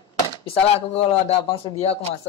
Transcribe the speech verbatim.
Bisa lah aku kalau ada abang sedia aku masuk.